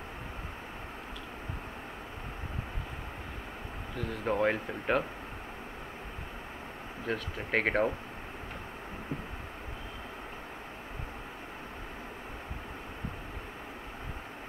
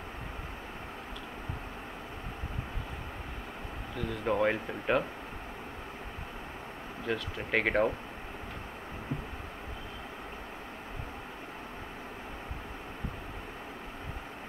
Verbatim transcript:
This is the oil filter. Just take it out.